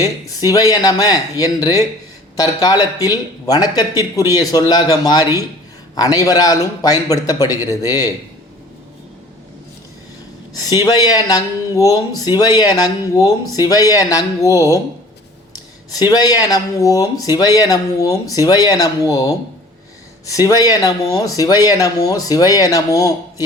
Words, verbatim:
சிவய நம என்று தற்காலத்தில் வணக்கத்திற்குரிய சொல்லாக மாறி அனைவராலும் பயன்படுத்தப்படுகிறது. சிவய நங்கோம் சிவய நங்கோம் சிவய நங்கோம் சிவய நமோம் சிவய நமோம் சிவய நமோம் சிவய நமோ சிவய நமோ சிவய நமோ